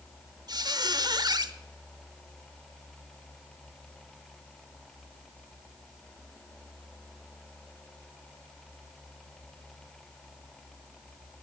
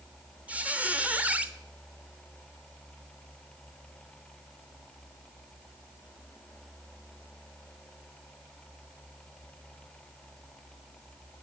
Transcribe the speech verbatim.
(no speech)